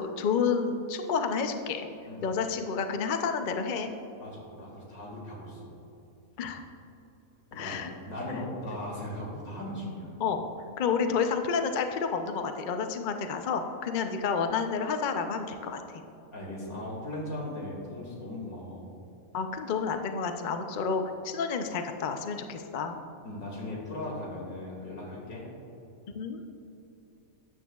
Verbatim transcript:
어 "좋은 충고 하나 해 줄게. 여자 친구가 그냥 하자는 대로 해." 어. 그럼 우리 더 이상 플랜을 짤 필요가 없는 것 같아. 여자 친구한테 가서 "그냥 네가 원하는 대로 하자."라고 하면 될 것 같아. 아 큰 도움은 안 된 것 같지만 아무쪼록 신혼여행 잘 갔다 왔으면 좋겠어. 음.